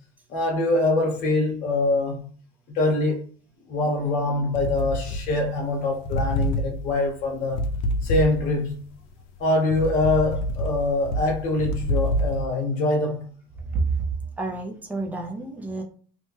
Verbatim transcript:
Uh, do you ever feel uh, utterly overwhelmed by the sheer amount of planning required for the same trips? Or do you uh, uh, actively jo- uh, enjoy the All right, so we're done.